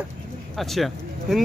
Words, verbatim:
अच्छा।